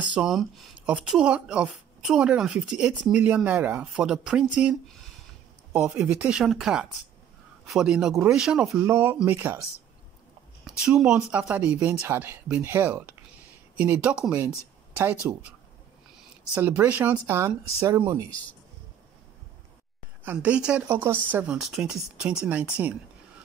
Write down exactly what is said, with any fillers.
sum of two hundred fifty-eight million naira for the printing of invitation cards for the inauguration of lawmakers two months after the event had been held, in a document titled Celebrations and Ceremonies, and dated August seventh, twenty nineteen,